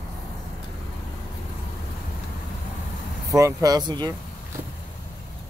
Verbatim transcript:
Front passenger.